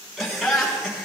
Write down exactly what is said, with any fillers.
(no speech)